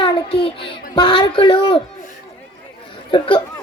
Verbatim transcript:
పార్కులు